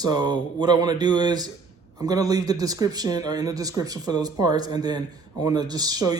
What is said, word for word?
So what I want to do is I'm going to leave the description or in the description for those parts. And then I want to just show you